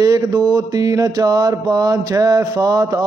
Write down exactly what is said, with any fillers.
एक दो तीन चार पाँच छः सात